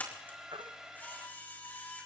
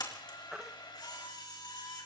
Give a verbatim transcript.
(no speech)